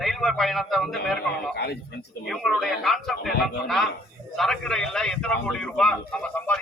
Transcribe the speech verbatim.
Railway பயணத்தை வந்து மேற்கொள்ளணும். இவங்களுடைய கான்செப்ட் என்னன்னா, சரக்கு ரயில்ல எத்தனை கோடி ரூபாய் நம்ம சம்பாதி